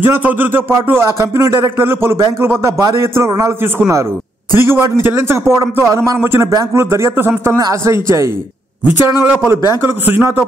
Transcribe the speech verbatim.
సుజనా చౌదరితో పాటు ఆ కంపెనీ డైరెక్టర్లు పలు బ్యాంకుల వద్ద భారీ ఎత్తున రుణాలు తీసుకున్నారు. తిరిగి వాటిని చెల్లించకపోవడంతో అనుమానం వచ్చిన బ్యాంకులు దర్యాప్తు సంస్థలను ఆశ్రయించాయి. విచారణలో పలు బ్యాంకులకు సుజనాతో